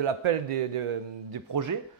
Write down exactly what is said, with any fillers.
l'appel des, des, des projets.